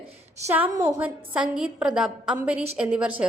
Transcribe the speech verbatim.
ശ്യാം മോഹൻ, സംഗീത് പ്രതാപ്, അംബരീഷ് എന്നിവർ ചേർന്നു.